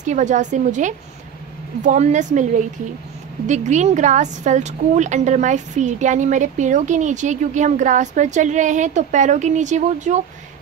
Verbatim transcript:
की वजह से मुझे वार्मनेस मिल रही थी। The green grass felt cool under my feet, यानी मेरे पैरों के नीचे, क्योंकि हम ग्रास पर चल रहे हैं तो पैरों के नीचे वो जो